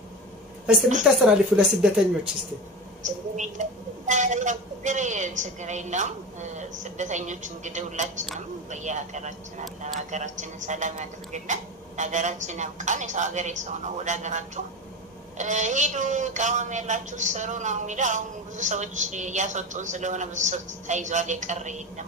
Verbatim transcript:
እስቲ ምታስተላልፉ ለስደተኞች እስቲ ችግር የለም ስደተኞች እንግዲህ ሁላችንም በየሀገራችን አለ ሀገራችንን ሰላም ያድርግልን ሀገራችን ያብቃን የሰው ሀገር የሰው ነው ወደ ሀገራችሁ ሄዱ ቃወም ያላችሁ ስሩ ነው የሚለው ብዙ ሰዎች ያስወጡን ስለሆነ ብዙ ሰው ታይዟል የቀረ የለም